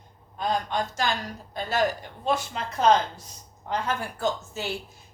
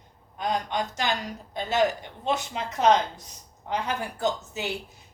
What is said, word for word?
Um, I've done a load, washed my clothes. I haven't got the